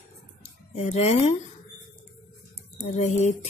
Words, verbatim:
रह रहे